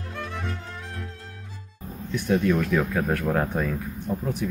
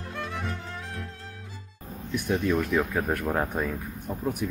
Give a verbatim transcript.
Tisztelt Diós Diók, kedves barátaink! A Proci